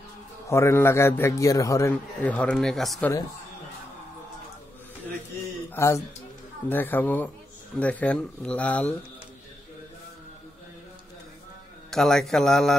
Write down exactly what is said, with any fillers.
Horn লাগায়, back গিয়ারের horn, এই হরেনে কাজ করে। আজ দেখাবো, দেখেন লাল কালাই কালা লাল